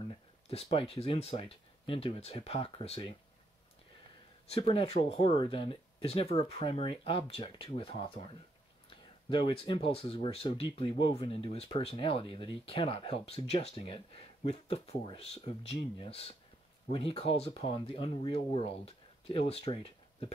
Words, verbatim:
despite his insight into its hypocrisy. Supernatural horror, then, is never a primary object with Hawthorne, though its impulses were so deeply woven into his personality that he cannot help suggesting it with the force of genius when he calls upon the unreal world to illustrate the